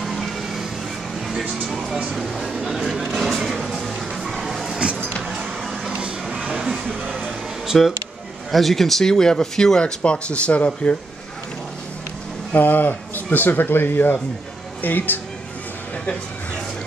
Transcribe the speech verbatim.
So, as you can see, we have a few Xboxes set up here. Uh, specifically, um, eight.